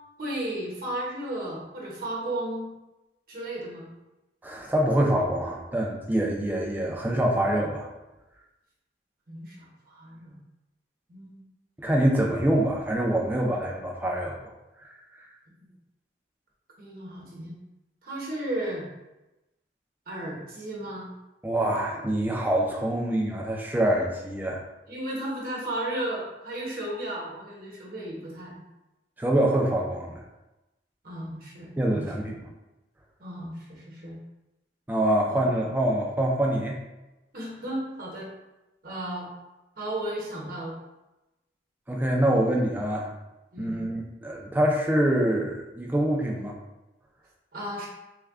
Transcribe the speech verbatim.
会发热或者发光之类的吗？它不会发光，但也也也很少发热吧，很少发热。嗯，看你怎么用吧。反正我没有把它用到发热过。可以用好几天。它是耳机吗？哇，你好聪明啊！它是耳机呀，因为它不太发热。还有手表，我感觉手表也不太。手表会发光的，嗯，是，电子产品嘛。嗯，是是是。那么换着换我换换你，好的。呃，好，我也想到了。OK，那我问你啊，嗯，嗯，呃，它是一个物品吗？啊，